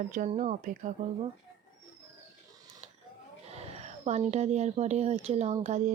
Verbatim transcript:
জন্য অপেক্ষা করব। পানিটা দেওয়ার পরে হচ্ছে লঙ্কা দিয়ে